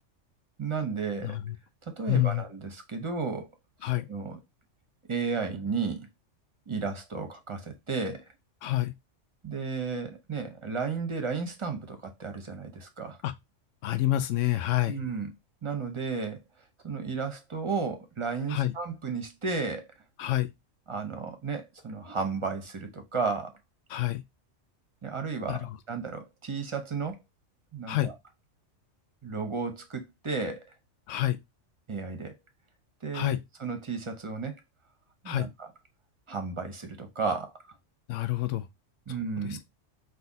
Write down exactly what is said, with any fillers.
なんで、なるう例えばなん。んですけど、はい。その、エーアイ にイラストを描かせて、はい。で、ね、ライン で ライン スタンプとかってあるじゃないですか。あ、ありますね。はい。うん。なので、そのイラストを ライン はい。スタンプにして、はい。あの、ね、その販売するとか、はい。で、あるいはなるほど。なんだろう、T シャツのなんかはい。ロゴを作って、はい。エーアイ で。で、はい。その T シャツをね、はい。なんか販売するとか、なるほど。うそうです。ん。